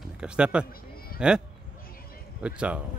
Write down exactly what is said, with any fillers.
Lekker steppen, hè? Goed zo.